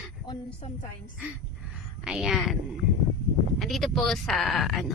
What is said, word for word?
on sometimes. Ayan. Andito po sa ano